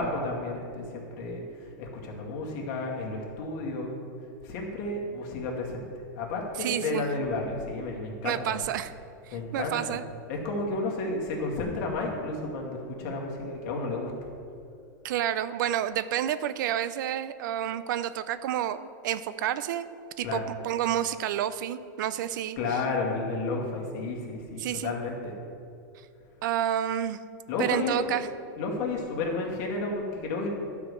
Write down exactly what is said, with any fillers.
también, estoy siempre escuchando música, en los estudios, siempre música presente. Aparte Sí, de la sí, del barrio, sí, me, me me encanta. pasa, Me me encanta. pasa. Es como que uno se, se concentra más incluso cuando escucha la música que a uno le gusta. Claro, bueno, depende porque a veces um, cuando toca como enfocarse, tipo Claro, pongo música lofi, no sé si, claro, el, el lo-fi, sí, sí, sí, sí, sí. totalmente. Um, pero en Lo-fi, todo caso, lo-fi es súper buen género porque creo que